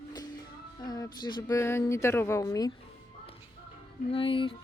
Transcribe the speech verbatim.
Przecież by nie darował mi. No i